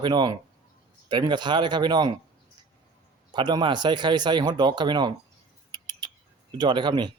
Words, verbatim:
พี่น้องเต็มกระทะเลยครับพี่น้องผัดมาม่าใส่ไข่ใส่ฮอทดอกครับพี่น้องสุดยอดเลยครับนี่